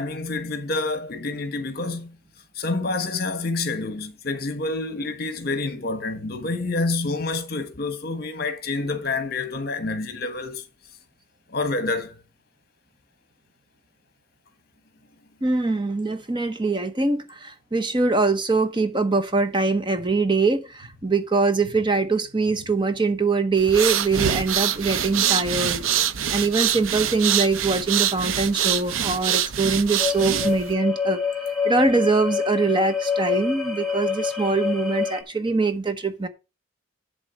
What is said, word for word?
timing fit with the itinerary because some passes have fixed schedules. Flexibility is very important. Dubai has so much to explore, so we might change the plan based on the energy levels or weather. Hmm, definitely. I think we should also keep a buffer time every day because if we try to squeeze too much into a day, we'll end up getting tired. And even simple things like watching the fountain show or exploring the soak mediant, uh, it all deserves a relaxed time because the small moments actually make the trip.